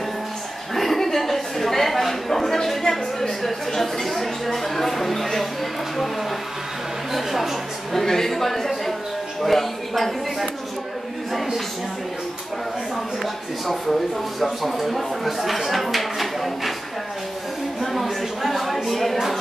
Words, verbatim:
je veux dire, parce que ce japonais, c'est et sans feuilles, des arbres sans feuilles, en plastique.